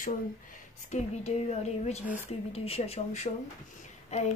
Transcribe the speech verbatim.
show Scooby-Doo, or the original Scooby-Doo shirt on show. And